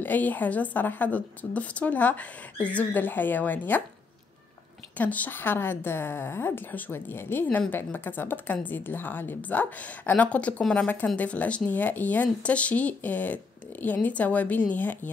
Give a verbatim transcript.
اي حاجه صراحه ضفتوا لها الزبده الحيوانيه. كنشحر هاد هاد الحشوه ديالي هنا. من بعد ما كتهبط كنزيد لها الابزار. انا قلت لكم راه ما كنضيف لهاش نهائيا حتى شي يعني توابل نهائيا.